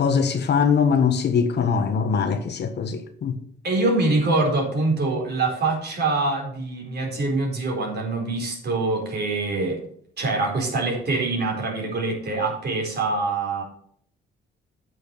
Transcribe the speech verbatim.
cose si fanno ma non si dicono, è normale che sia così. E io mi ricordo appunto la faccia di mia zia e mio zio quando hanno visto che c'era questa letterina, tra virgolette, appesa